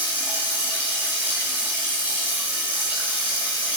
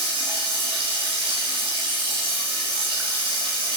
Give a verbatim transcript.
(no speech)